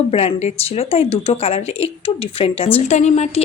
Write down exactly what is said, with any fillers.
Branded ছিল, তাই দুটো কালারের একটু ডিফারেন্ট আছে। মুলতানি মাটি